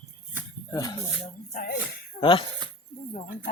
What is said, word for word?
Hả?